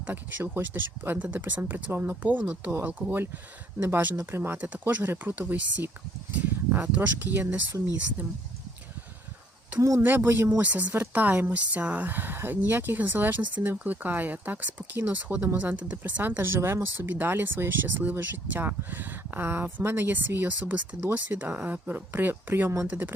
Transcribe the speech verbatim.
Так, якщо ви хочете, щоб антидепресант працював наповну, то алкоголь не бажано приймати. Також грейпфрутовий сік трошки є несумісним. Тому не боїмося, звертаємося, ніяких залежностей не викликає. Так, спокійно сходимо з антидепресанта, живемо собі далі своє щасливе життя. В мене є свій особистий досвід при прийому антидепресантів.